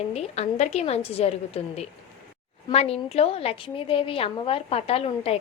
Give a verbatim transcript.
అండి అందరికీ మంచి జరుగుతుంది. మన ఇంట్లో లక్ష్మీదేవి అమ్మవారి పటాలు ఉంటాయి